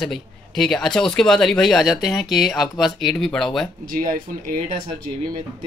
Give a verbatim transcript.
भाई ठीक है। अच्छा उसके बाद अली भाई आ जाते हैं कि आपके पास एट भी पड़ा हुआ है जी, आईफोन एट है सर जेबी में